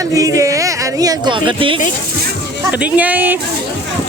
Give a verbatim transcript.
ทีเด้อันนี้ยังกรอกกระติกกระติกไง